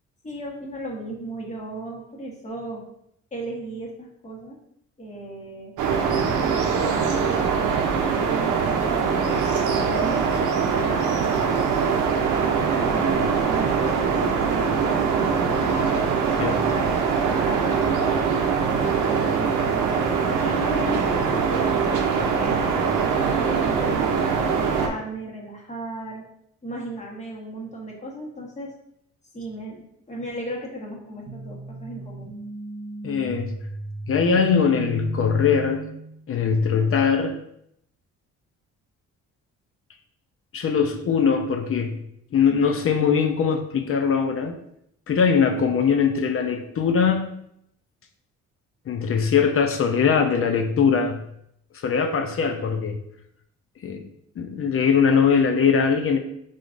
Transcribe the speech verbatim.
Sí, yo opino lo mismo. Yo por eso elegí estas cosas. eh, porque como entiendo. concentrarme, relajar, imaginarme un montón de cosas. Entonces, sí, me, me alegro que tenemos como estas dos cosas en común. Eh, que hay algo en el correr, en el trotar, yo los uno porque no, no sé muy bien cómo explicarlo ahora, pero hay una comunión entre la lectura, entre cierta soledad de la lectura, soledad parcial, porque eh, leer una novela, leer a alguien